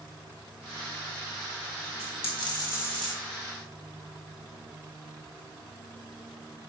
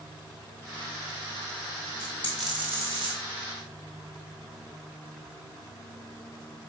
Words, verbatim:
(no speech)